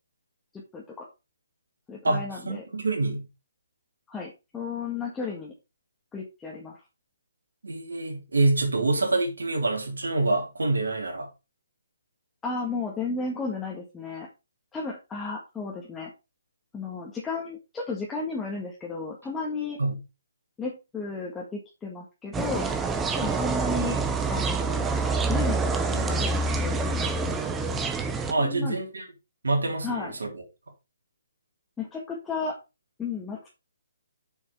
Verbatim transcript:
じゅっぷんとか、それくらいあ、なんそんなで、距離に。はい、そんな距離にブリッジあります。えー、えーちょっと大阪で行ってみようかな。そっちの方が混んでないなら。ああ、もう全然混んでないですね。多分、ああ、そうですね。あの、時間、ちょっと時間にもよるんですけど、たまにうん。列ができてますけど、でもそんなに、あの、何人とかは来てなくて、あ、じゃあそんな、全然待てますね、はい、それだったら。めちゃくちゃ、うん、待